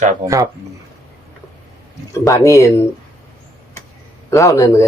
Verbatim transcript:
ครับผมครับบาดนี้เล่านั่น